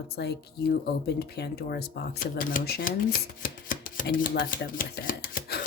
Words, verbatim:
It's like you opened Pandora's box of emotions and you left them with it.